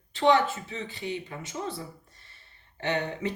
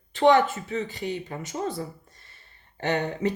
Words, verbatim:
Toi, tu peux créer plein de choses, euh, mais